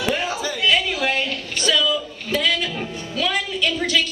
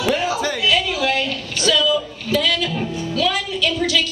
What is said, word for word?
Well, anyway, so then one in particular.